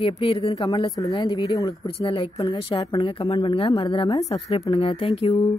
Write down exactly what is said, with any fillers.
எப்படி இருக்குன்னு கமெண்ட்ல சொல்லுங்க. இந்த வீடியோ உங்களுக்கு பிடிச்சிருந்தா லைக் பண்ணுங்க, ஷேர் பண்ணுங்க, கமெண்ட் பண்ணுங்க, மறந்துடாம சப்ஸ்கிரைப் பண்ணுங்க. Thank you.